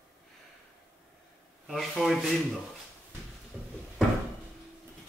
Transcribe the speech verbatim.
Acho que foi entendo.